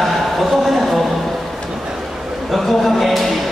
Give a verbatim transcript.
ことはやと福岡県